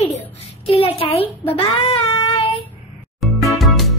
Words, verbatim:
video. Till that time, bye bye.